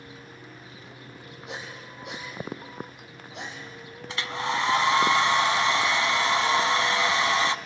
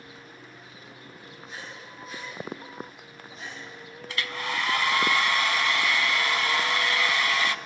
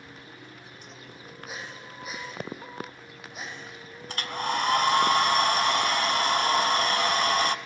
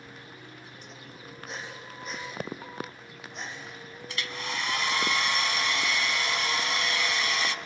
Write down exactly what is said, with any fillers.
(no speech)